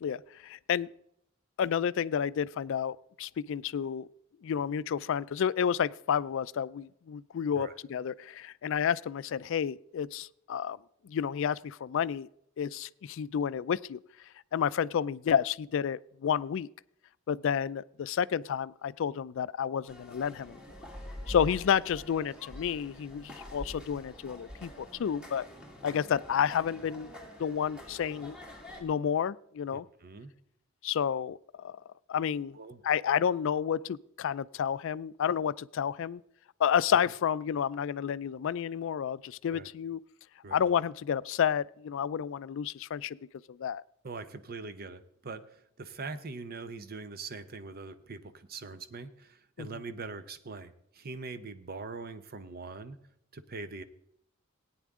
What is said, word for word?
Yeah. And another thing that I did find out speaking to, you know, a mutual friend, because it, it was like five of us that we, we grew up Right. together. And I asked him, I said, hey, it's, um, you know, he asked me for money. Is he doing it with you? And my friend told me, yes, he did it one week. But then the second time, I told him that I wasn't going to lend him any money. So he's not just doing it to me, he's also doing it to other people too. But I guess that I haven't been the one saying no more, you know? Mhm. So, uh, I mean, Well, I, I don't know what to kind of tell him. I don't know what to tell him. Uh, aside from, you know, I'm not going to lend you the money anymore, or I'll just give it right, to you. I right. don't want him to get upset. You know, I wouldn't want to lose his friendship because of that. Oh, I completely get it. But the fact that you know he's doing the same thing with other people concerns me. And let Hmm. me better explain. He may be borrowing from one to pay the